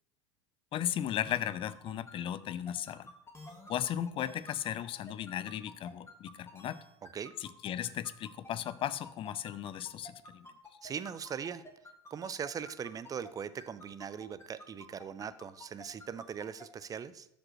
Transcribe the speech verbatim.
Puedes simular la gravedad con una pelota y una sábana, o hacer un cohete casero usando vinagre y bicarbo- bicarbonato. ¿Ok? Si quieres, te explico paso a paso cómo hacer uno de estos experimentos. Sí, me gustaría. ¿Cómo se hace el experimento del cohete con vinagre y bica- y bicarbonato? ¿Se necesitan materiales especiales?